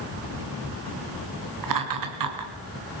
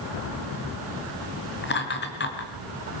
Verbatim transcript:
(no speech)